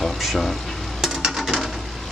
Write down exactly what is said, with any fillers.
Top shot.